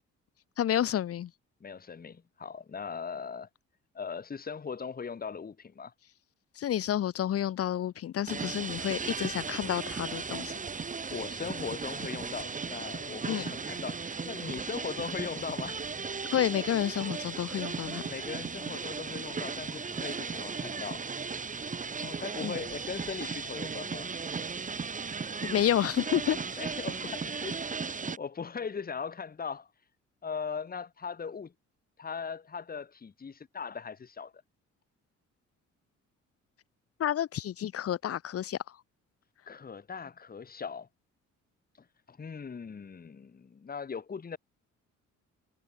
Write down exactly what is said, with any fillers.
它没有生命。没有生命。好，那呃是生活中会用到的物品吗？是你生活中会用到的物品，但是不是你会一直想看到它的东西。我生活中会用到，那我会想看到。那你生活中会用到吗？会，每个人生活中都会用到它。每个人生活中都会用到，但是不会经常看到。但不会、欸、跟生理需求有关吗？没有。没有。我不会一直想要看到。呃，那它的物，它它的体积是大的还是小的？它的体积可大可小。可大可小。嗯，那有固定的